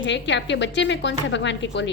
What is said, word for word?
है कि आपके बच्चे में कौन से भगवान की क्वालिटी